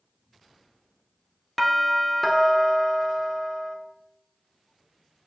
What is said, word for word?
(no speech)